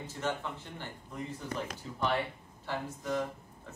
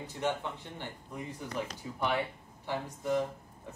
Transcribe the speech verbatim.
into that function. I believe this is like two pi times the